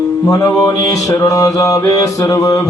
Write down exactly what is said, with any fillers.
मन बोनी शरण जावे सर्व